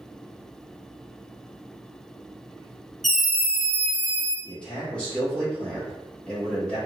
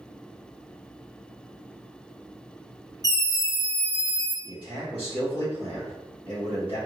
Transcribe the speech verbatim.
The attack was skillfully planned and would have